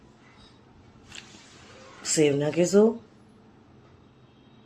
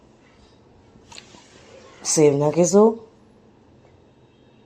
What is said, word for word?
Szép neki szó.